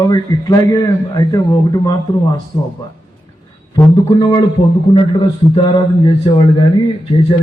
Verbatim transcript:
ఇట్లాగే అయితే ఒకటి మాత్రం వాస్తవం అబ్బా, పొందుకున్న వాళ్ళు పొందుకున్నట్లుగా స్తుతారాధన చేసేవాళ్ళు కానీ చేసే